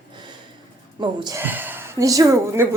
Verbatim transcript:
Мабуть, нічого не буду